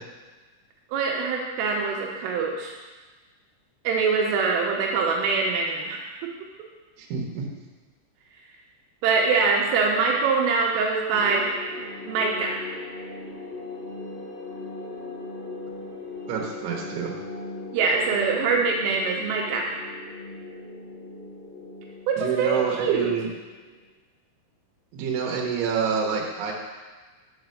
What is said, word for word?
Well, her dad was a coach, and he was a what they call a man man. But yeah, so Michael now goes by Micah. That's nice too. Yeah, so her nickname is Micah. Which do is very cute. Any, do you know any uh like I